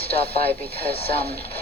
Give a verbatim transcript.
stop by because um,